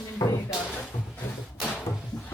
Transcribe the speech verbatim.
Hindi